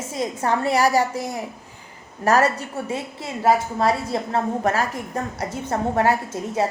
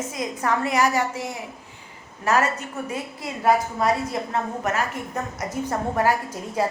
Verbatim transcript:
से सामने आ जाते हैं। नारद जी को देख के राजकुमारी जी अपना मुंह बना के एकदम अजीब सा मुंह बना के चली जाती